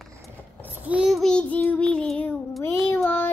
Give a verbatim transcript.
Scooby-Dooby-Doo, we want